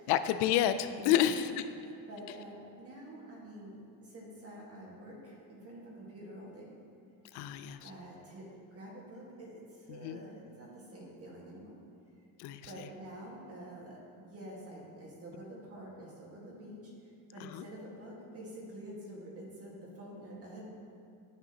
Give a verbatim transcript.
That could be it. But, uh, now, I mean, since I I work in front of a computer all day, Ah, yes. uh, to grab a book, it it's, Mhm. uh, it's not the same feeling anymore. I But see. now, uh, yes, I I still go to the park, I still go to the beach, but Uh-huh. instead of a book, basically it's the r it's, uh, the phone, uh,